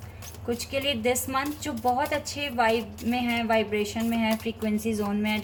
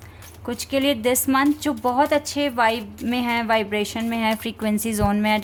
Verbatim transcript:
कुछ के लिए दिस मंथ जो बहुत अच्छे वाइब में है, वाइब्रेशन में है, फ्रीक्वेंसी जोन में है,